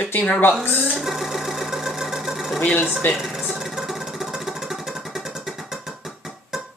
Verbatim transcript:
fifteen hundred bucks. The wheel spins.